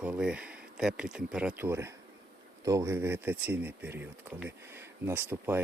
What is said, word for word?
коли теплі температури, довгий вегетаційний період, коли наступає